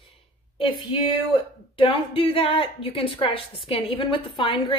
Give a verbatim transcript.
If you don't do that, you can scratch the skin. Even with the fine grain